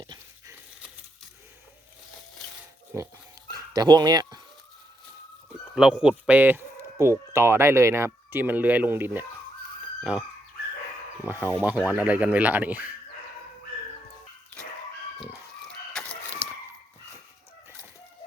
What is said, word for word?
เนี่ยแต่พวกนี้เราขุดไปปลูกต่อได้เลยนะครับที่มันเลื้อยลงดินเนี่ยเอามาเห่ามาหอนอะไรกันเวลานี้